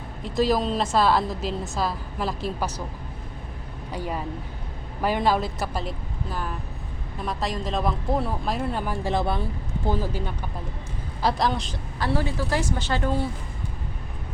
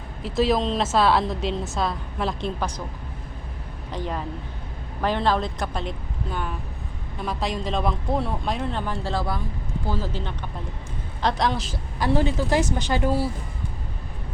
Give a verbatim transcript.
Ito yung nasa ano din, nasa malaking paso. Ayan. Mayroon na ulit kapalit na namatay yung dalawang puno. Mayroon naman dalawang puno din na kapalit. At ang ano dito guys, masyadong